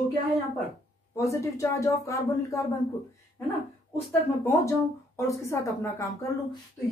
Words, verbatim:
तो क्या है यहाँ पर positive charge of carbonyl carbon को, है ना, उस तक मैं पहुंच जाऊं और उसके साथ अपना काम कर लूं। तो